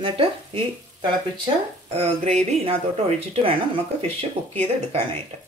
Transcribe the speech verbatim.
എന്നിട്ട് ഈ തിളപ്പിച്ച ഗ്രേവി ഇതിനകത്തോട്ട് ഒഴിച്ചിട്ട് വേണം നമുക്ക് ഫിഷ് കുക്ക് ചെയ്തെടുക്കാനായിട്ട്.